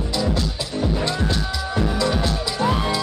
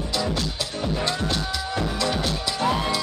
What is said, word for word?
(no speech)